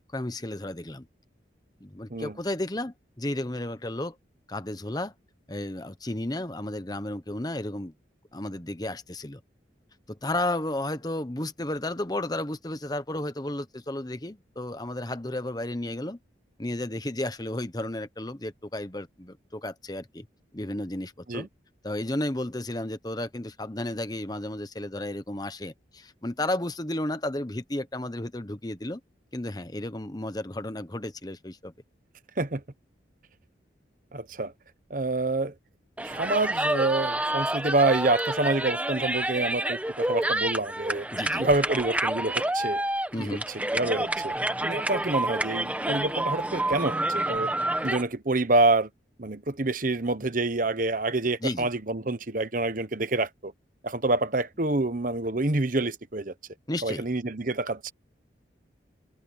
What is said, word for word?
কয় আমি ছেলে ধরা দেখলাম। মানে কে হুম। কোথায় দেখলাম? যে এরকম, এরকম একটা লোক কাঁধে ঝোলা, এই আ চিনি না, আমাদের গ্রামেরও কেউ না, এরকম আমাদের দিকে আসতেছিল। তো তারা হয়তো বুঝতে পারে, তারা তো বড়, তারা বুঝতে পেরেছে, তারপরেও হয়তো বলল যে, "চলো দেখি।" তো আমাদের হাত ধরে আবার বাইরে নিয়ে গেল। নিয়ে যেয়ে দেখি যে আসলে ওই ধরনের একটা লোক যে টোকাইবার ব টোকাচ্ছে আরকি বিভিন্ন জিনিসপত্র। জি। তো এইজন্যই বলতেছিলাম যে, "তোরা কিন্তু সাবধানে থাকিস, মাঝে, মাঝে ছেলেধরা এরকম আসে।" মানে তারা বুঝতে দিল না, তাদের ভীতি একটা আমাদের ভেতরে ঢুকিয়ে দিল। কিন্তু হ্যাঁ, এরকম মজার ঘটনা ঘটেছিল শৈশবে। আচ্ছা। আ সমাজ আ সংস্কৃতি বা এই যে আর্থসামাজিক অবস্থান সম্পর্কে আমরা তো একটু কথাবার্তা বললাম যে জি, জি। কিভাবে পরিবর্তনগুলো হচ্ছে, হু, কি হু। হচ্ছে, কিভাবে হচ্ছে। কিন্তু আপনার কি মনে হয় যে এই পরিবর্তনটা হঠাৎ করে কেন হচ্ছে? এর জন্য কি পরিবার মানে প্রতিবেশীর মধ্যে যেই আগে, আগে যে একটা জি, জি। সামাজিক বন্ধন ছিল, একজন আরেকজনকে দেখে রাখতো। এখন তো ব্যাপারটা একটু আমি বলব individualistic হয়ে যাচ্ছে। সবাই নিশ্চয়ই। খালি নিজের দিকে তাকাচ্ছে।